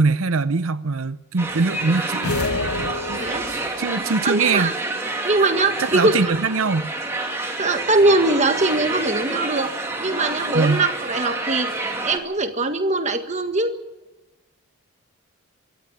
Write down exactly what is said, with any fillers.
này hay là đi học uh, kinh tế lượng như chị chưa chưa chưa nghe. Nhưng mà nhá, chắc giáo trình là khác nhau. Tất nhiên thì giáo trình ấy có thể giống nhau được, nhưng mà nhá, hồi ừ. năm đại học thì em cũng phải có những môn đại cương chứ.